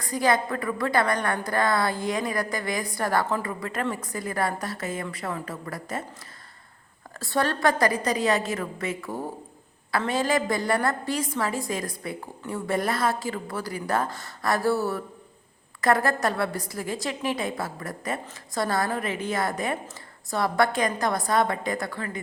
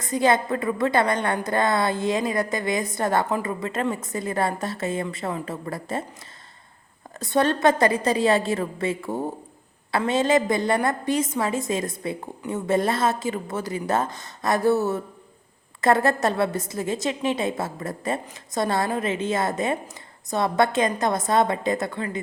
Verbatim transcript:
ಮಿಕ್ಸಿಗೆ ಹಾಕ್ಬಿಟ್ಟು ರುಬ್ಬಿಟ್ಟು ಆಮೇಲೆ ನಂತರ ಏನಿರುತ್ತೆ ವೇಸ್ಟ್ ಅದು ಹಾಕೊಂಡು ರುಬ್ಬಿಟ್ರೆ ಮಿಕ್ಸಿಲಿರೋ ಅಂತಹ ಕಹಿ ಅಂಶ ಹೊಂಟೋಗ್ಬಿಡುತ್ತೆ. ಸ್ವಲ್ಪ ತರಿ ತರಿಯಾಗಿ ರುಬ್ಬಬೇಕು. ಆಮೇಲೆ ಬೆಲ್ಲನ ಪೀಸ್ ಮಾಡಿ ಸೇರಿಸ್ಬೇಕು. ನೀವು ಬೆಲ್ಲ ಹಾಕಿ ರುಬ್ಬೋದ್ರಿಂದ ಅದು ಕರಗತ್ತಲ್ವ ಬಿಸಿಲಿಗೆ, ಚಟ್ನಿ ಟೈಪ್ ಆಗಿಬಿಡುತ್ತೆ. ಸೊ ನಾನು ರೆಡಿ ಆದೆ. ಸೊ ಹಬ್ಬಕ್ಕೆ ಅಂತ ಹೊಸ ಬಟ್ಟೆ ತಗೊಂಡಿದ್ದೆ.